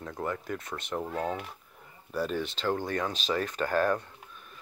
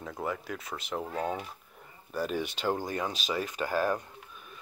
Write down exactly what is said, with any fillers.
neglected for so long that is totally unsafe to have.